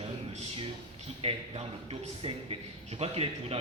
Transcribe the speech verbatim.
Un monsieur qui est dans le top cinq, je crois qu'il est toujours dans